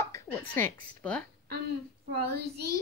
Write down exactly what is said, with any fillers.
What's next, Blair? Um, Rosie.